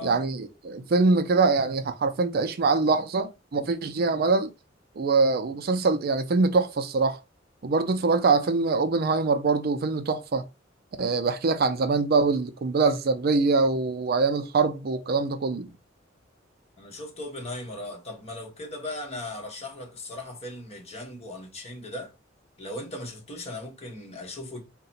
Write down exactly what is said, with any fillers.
يعني فيلم كده يعني حرفيا تعيش معاه اللحظة ومفيش دقيقة ملل. و- ومسلسل يعني فيلم تحفة الصراحة. وبرضه اتفرجت على فيلم اوبنهايمر، برضه فيلم تحفة. آه، بحكي لك عن زمان بقى والقنبلة الذرية وأيام الحرب والكلام ده كله. انا شفت اوبنهايمر. اه طب ما لو كده بقى انا ارشح لك الصراحه فيلم جانجو ان تشيند ده. لو انت ما شفتوش انا ممكن اشوفه